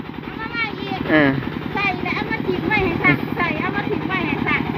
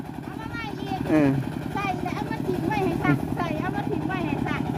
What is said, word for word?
เอามาใหม่อีกใส่แล้วเอามาทิ้งไว้ให้สักใส่เอามาทิ้งไว้ให้สัก